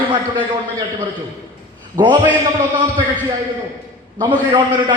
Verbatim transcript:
മാറ്റുക ഗവൺമെന്റ് അട്ടിമറിച്ചു. ഗോവയിൽ നമ്മൾ ഒന്നാമത്തെ കക്ഷിയായിരുന്നു. നമുക്ക് ഗവൺമെന്റ്